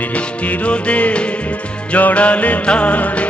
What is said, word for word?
বৃষ্টি রোদে জড়ালে তারে